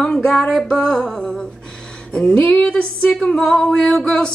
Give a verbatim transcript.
God above, and near the sycamore we'll grow